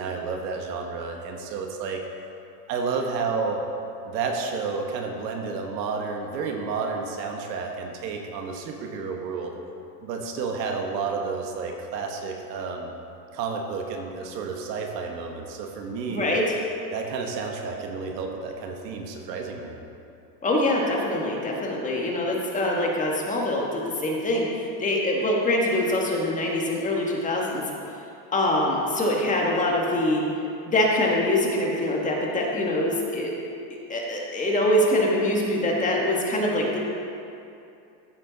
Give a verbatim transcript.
I love that genre, and so it's like, I love how that show kind of blended a modern very modern soundtrack and take on the superhero world, but still had a lot of those, like, classic, um, comic book and, uh, sort of sci-fi moments. So for me, Right. that kinda soundtrack can really help with that kind of theme, surprisingly. Oh yeah, definitely, definitely. You know, that's uh, like uh, Smallville did the same thing. They uh, well, granted, it was also in the nineties and early two thousands, um, so it had a lot of the that kind of music and everything like that. But that you know, it was it, it, it always kind of amused me that that was kind of like